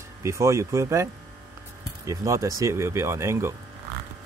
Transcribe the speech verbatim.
before you put it back. If not, the seat will be on angle.